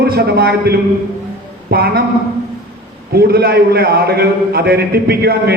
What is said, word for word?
ശതമാനത്തിലും പണം കൂടുതലായുള്ള ആളുകൾ അത് ഇരട്ടിപ്പിക്കാൻ